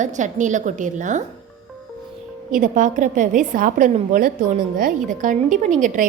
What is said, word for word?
சட்னியில் கொட்டிடலாம். இதை பார்க்குறப்பவே சாப்பிடணும் போல் தோணுங்க. இதை கண்டிப்பாக நீங்கள் ட்ரை